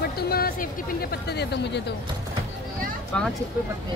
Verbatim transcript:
But तुम safety pin के पत्ते दे दो मुझे तो पाँच रुपए पत्ते।